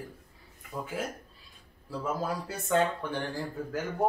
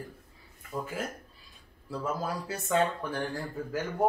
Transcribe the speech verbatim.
Ok? Nós vamos começar con el ejemplo verbo